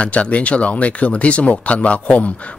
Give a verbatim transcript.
จัดเลี้ยงฉลองในคืนวันที่สิบหกธันวาคม